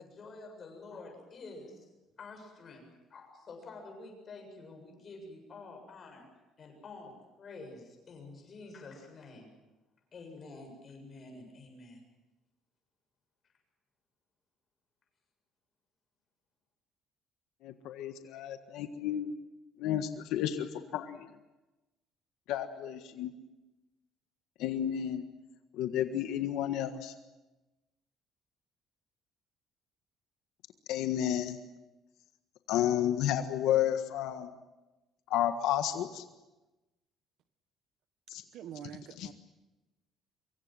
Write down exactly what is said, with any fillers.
The joy of the Lord is our strength. So, Father, we thank you and we give you all honor and all praise in Jesus' name. Amen, amen, and amen. And praise God. Thank you, Minister Fisher, for praying. God bless you. Amen. Will there be anyone else? Amen. Um, we have a word from our apostles. Good morning. Good morning.